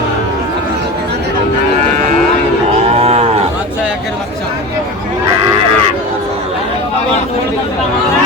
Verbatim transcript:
বাচ্চা একের বাচ্চা